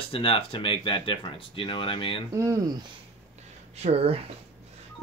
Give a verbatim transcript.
just enough to make that difference. Do you know what I mean? Mm. Sure.